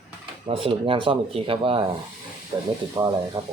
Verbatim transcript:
มาสรุปงานซ่อมอีกทีครับว่าเกิดไม่ติดเพราะอะไรครับผม